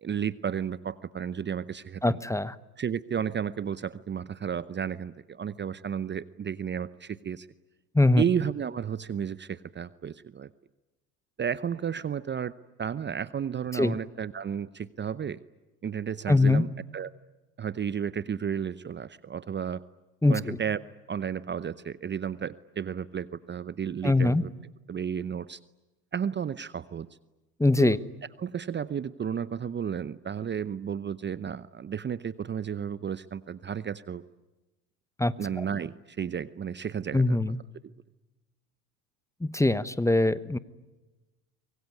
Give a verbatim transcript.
Lead পারেন বা করতে পারেন যদি আমাকে শেখাতেন। আচ্ছা। সে ব্যক্তি অনেকে আমাকে বলছে, "আপনার কি মাথা খারাপ? আপনি যান এখান থেকে।" অনেকে আবার সানন্দে ডেকে নিয়ে আমাকে শিখিয়েছে। হুম, হুম। এইভাবে আমার হচ্ছে মিউজিক শেখাটা হয়েছিল আরকি। তো এখনকার সময় তো আর তা না। এখন ধরুন জি। আমার একটা গান শিখতে হবে। ইন্টারনেটে হুম, সার্চ হুম। দিলাম। একটা হয়তো YouTube এ একটা টিউটোরিয়ালে চলে আসলো। অথবা কোন জি। একটা ট্যাব অনলাইনে পাওয়া যাচ্ছে। রিদমটা এভাবে প্লে করতে হবে, ডিল হুম, লিডটা হুম। এভাবে প্লে করতে হবে, এই, এই নোটস। এখন তো অনেক সহজ। তো জি। এখনকার সাথে আপনি যদি তুলনার কথা বললেন, তাহলে বলব যে না, ডেফিনিটলি প্রথম এ যেভাবে করেছিলাম তার ধারে কাছেও আচ্ছা। মানে নাই সেই জায় মানে শেখার হুম, জায়গাটার হুম। কথা যদি বলি। জি, আসলে উম